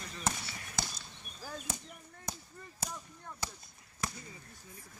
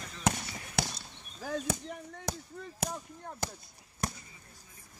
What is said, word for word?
Wer sich wie ein Lady fühlt, darf nie absetzen.